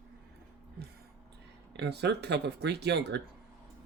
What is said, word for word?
And a third cup of Greek yogurt.